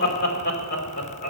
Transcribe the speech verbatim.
(no speech)